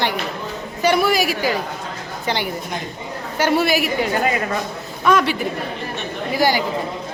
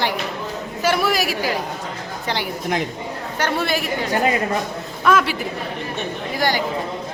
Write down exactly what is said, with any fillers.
Sir movie ಹೇಗಿತ್ತು ಹೇಳಿ? ಚೆನ್ನಾಗಿದೆ ಚೆನ್ನಾಗಿದೆ ಸರ್ ಮೂವಿ ಹೇಗಿತ್ತು ಹೇಳಿ? ಚೆನ್ನಾಗಿದೆ ಹಾಂ ಬಿದ್ದಿರಿ ನಿಧಾನಕ್ಕೆ